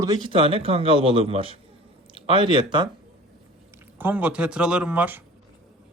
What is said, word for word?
Burada iki tane kangal balığım var. Ayrıyetten Kongo tetralarım var.